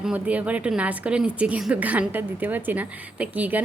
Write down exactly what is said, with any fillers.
মধ্যে এবার একটু নাচ করে নিচ্ছি, কিন্তু গানটা দিতে পারছি না। তা কী গান